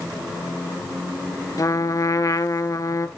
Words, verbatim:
(no speech)